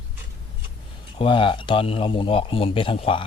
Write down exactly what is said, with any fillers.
เพราะว่าตอนเราหมุนออกหมุนไปทางขวา